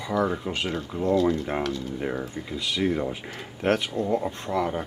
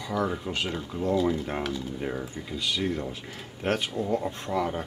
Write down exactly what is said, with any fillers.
particles that are glowing down there, if you can see those, that's all a product